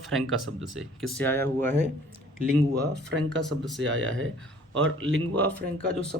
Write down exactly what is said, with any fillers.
फ्रैंका शब्द से। किससे आया हुआ है? लिंगुआ फ्रैंका शब्द से आया है। और लिंगुआ फ्रैंका जो शब्द